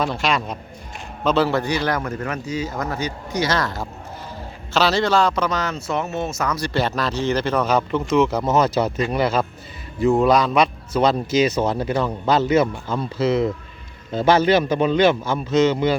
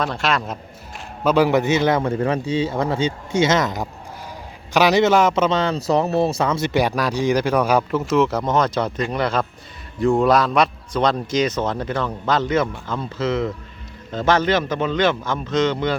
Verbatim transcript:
วันอังคารครับมาเบิ่งปฏิทินแล้วมันเป็นวันที่วันอาทิตย์ที่ห้าครับขณะนี้เวลาประมาณสองโมงสามสิบแปดนาทีนะพี่น้องครับลุงตู่กับมหอจอดถึงแล้วครับอยู่ลานวัดสุวรรณเกศรนะพี่น้องบ้านเลื่อมอำเภอบ้านเลื่อมตำบลเลื่อมอำเภอเมือง